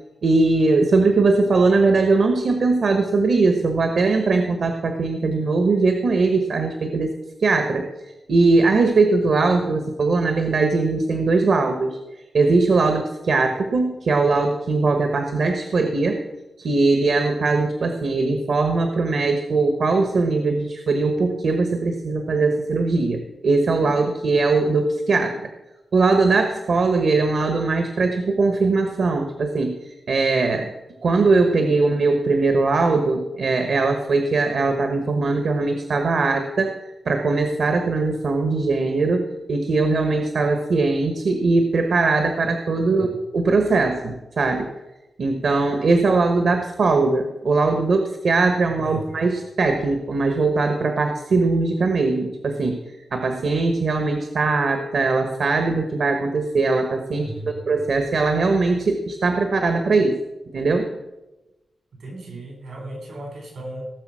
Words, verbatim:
E sobre o que você falou, na verdade, eu não tinha pensado sobre isso. Eu vou até entrar em contato com a clínica de novo e ver com eles a respeito desse psiquiatra. E a respeito do laudo que você falou, na verdade, existem dois laudos. Existe o laudo psiquiátrico, que é o laudo que envolve a parte da disforia, que ele é, no caso, tipo assim, ele informa para o médico qual o seu nível de disforia ou por que você precisa fazer essa cirurgia. Esse é o laudo que é o do psiquiatra. O laudo da psicóloga, ele é um laudo mais para, tipo, confirmação. Tipo assim, é, quando eu peguei o meu primeiro laudo, é, ela foi que ela estava informando que eu realmente estava apta para começar a transição de gênero e que eu realmente estava ciente e preparada para todo o processo, sabe? Então, esse é o laudo da psicóloga. O laudo do psiquiatra é um laudo mais técnico, mais voltado para a parte cirúrgica mesmo. Tipo assim, a paciente realmente está apta, ela sabe do que vai acontecer, ela está ciente de todo o processo e ela realmente está preparada para isso, entendeu? Entendi. Realmente é uma questão